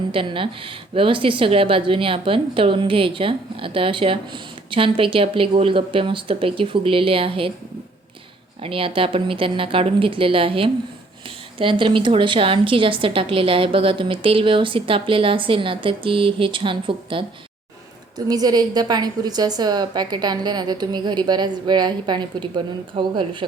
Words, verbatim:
त्यांना व्यवस्थित सगळ्या बाजूने आपण तळून घ्यायच्या। आता अशा छानपैकी आपले गोलगप्पे मस्तपैकी फुगलेले आहेत आणि आता आपण मी त्यांना काढून घेतलेलं आहे। त्यानंतर मी थोडंसं आणखी जास्त टाकलेलं आहे। बघा तुम्ही तेल व्यवस्थित तापलेलं असेल ना तर की हे छान फुगतात। तुम्ही जर एकदा पाणीपुरीचं असं पॅकेट आणलं ना तर तुम्ही घरी बऱ्याच वेळा ही पाणीपुरी बनवून खाऊ घालू शकता।